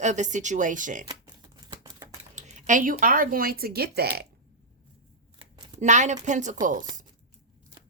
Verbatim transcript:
of the situation. And you are going to get that. Nine of Pentacles.